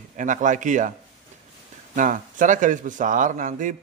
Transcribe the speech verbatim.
enak lagi ya. Nah, secara garis besar nanti